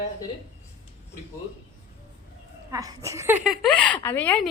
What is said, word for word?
அது ஏன்